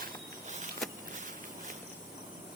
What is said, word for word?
(no speech)